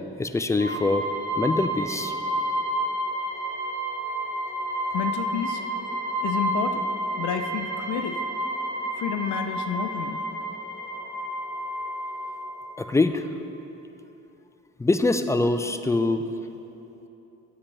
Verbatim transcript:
especially for mental peace. Mental peace is important, but I feel creative. Freedom matters more to me. Agreed. Business allows to